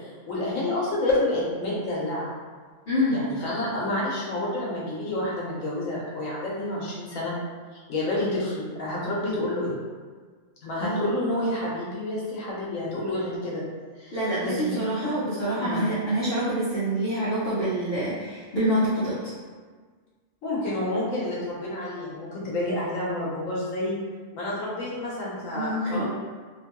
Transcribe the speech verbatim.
والأغاني أصلًا دلوقتي بقت متدلعة، إمم. يعني فاهمة؟ معلش ما هو برضه لمّا تجيبي لي واحدة متجوزة وهي عندها اتنين وعشرين سنة جايبة لي طفل، هتربي تقول له إيه؟ ما هتقول له نو يا حبيبي، بس يا حبيبي، هتقول له إيه غير كده؟ لا، لأ بُصّي لكن بصراحة، بصراحة إمم. ما ه ما لهاش علاقة بالسِن، ليها علاقة بال بالمعتقدات. ممكن، وممكن اللي اتربينا عليه، يعني ممكن تبقى هي أهلها ما ربوهاش زي ما أنا اتربيت مثلًا، ف ممكن. خلاص.